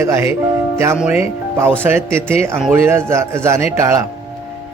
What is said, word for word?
आहे, त्यामुळे पावसाळ्यात तेथे आंघोळीला जा जाणे टाळा.